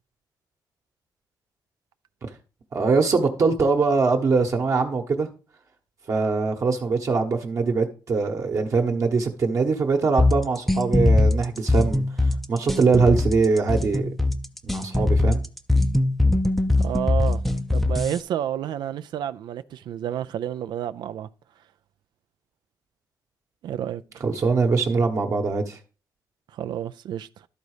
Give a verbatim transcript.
اه يس بطلت اه بقى قبل ثانوية عامة وكده. فخلاص ما بقتش العب بقى في النادي، بقيت آه، يعني فاهم النادي، سبت النادي فبقيت العب بقى مع صحابي. نحجز فاهم ماتشات اللي هي الهلس دي عادي مع صحابي فاهم. اه طب ما لسه والله انا نفسي العب، ما لعبتش من زمان، خلينا نبقى نلعب مع بعض. ايه رأيك؟ خلصانة يا باشا نلعب مع بعض عادي. خلاص قشطة.